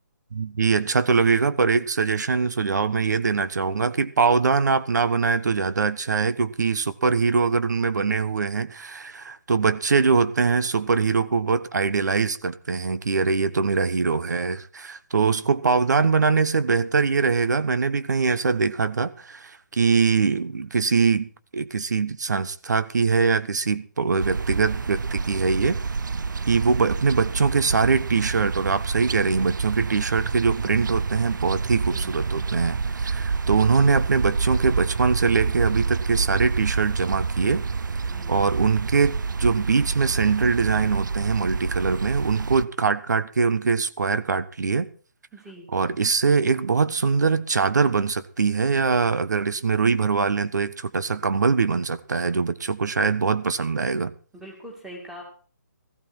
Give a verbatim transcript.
ये अच्छा तो लगेगा, पर एक सजेशन सुझाव मैं ये देना चाहूंगा कि पावदान आप ना बनाएं तो ज्यादा अच्छा है, क्योंकि सुपर हीरो अगर उनमें बने हुए हैं तो बच्चे जो होते हैं सुपर हीरो को बहुत आइडियलाइज करते हैं कि अरे ये तो मेरा हीरो है। तो उसको पावदान बनाने से बेहतर ये रहेगा, मैंने भी कहीं ऐसा देखा था कि किसी किसी संस्था की है या किसी प- व्यक्तिगत व्यक्ति की है ये, कि वो ब- अपने बच्चों के सारे टी शर्ट, और आप सही कह रही हैं, बच्चों के टी शर्ट के जो प्रिंट होते हैं बहुत ही खूबसूरत होते हैं। तो उन्होंने अपने बच्चों के बचपन से लेके अभी तक के सारे टी शर्ट जमा किए, और उनके जो बीच में सेंट्रल डिजाइन होते हैं मल्टी कलर में, उनको काट काट के उनके स्क्वायर काट लिए। जी। और इससे एक बहुत सुंदर चादर बन सकती है, या अगर इसमें रुई भरवा लें तो एक छोटा सा कंबल भी बन सकता है, जो बच्चों को शायद बहुत पसंद आएगा। बिल्कुल सही कहा।